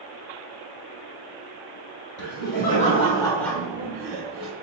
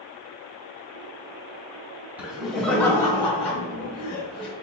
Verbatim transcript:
(no speech)